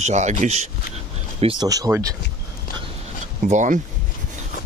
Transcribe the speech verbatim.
zság is biztos, hogy van.